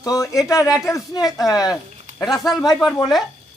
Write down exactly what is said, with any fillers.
তো এটা rattle snake Russell viper বলে।